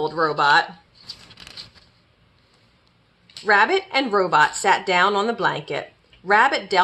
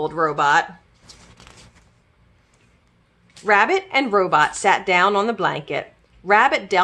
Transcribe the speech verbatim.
old robot. Rabbit and Robot sat down on the blanket. Rabbit dealt